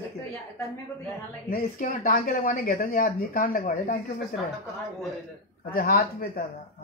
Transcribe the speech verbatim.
तो या तन्मय को तो यहाँ लगे नहीं, इसके टांग के लगवाने गया था, यहाँ कान लगवाया टांग के ऊपर से। अच्छा हाथ पे था।